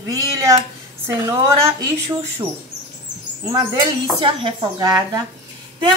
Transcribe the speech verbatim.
ervilha, cenoura e chuchu. Uma delícia refogada.